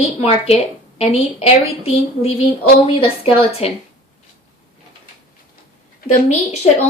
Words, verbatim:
meat market and eat everything, leaving only the skeleton. The meat should only